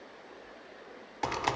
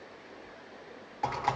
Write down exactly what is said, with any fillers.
(no speech)